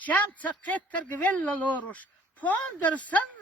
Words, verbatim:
Çanta kettir gvella loruş. Pondersan